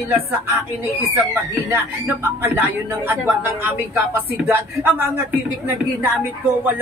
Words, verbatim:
Sa akin ay isang mahina, napakalayo ng agwat ng aming kapasidad. Ang mga titik na ginamit ko wala